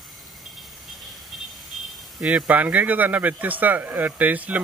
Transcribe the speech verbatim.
ഈ പാൻകേക്ക് തന്നെ വ്യത്യസ്ത ടേസ്റ്റിലും